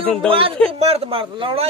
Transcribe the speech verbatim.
Buat bar bar laura